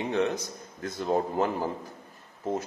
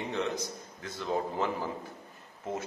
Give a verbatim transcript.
fingers. This is about one month post